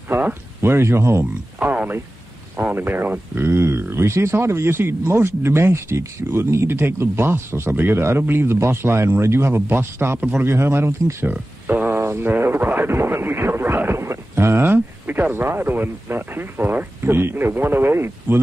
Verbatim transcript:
Huh? Where is your home? Olney. Olney, Maryland. Uh, we see, it's hard. You see, most domestics will need to take the bus or something. I don't believe the bus line... Do you have a bus stop in front of your home? I don't think so. Uh, no, ride one. We got a ride one. Huh? We got a ride one not too far. Cause, you know, one oh eight. Well,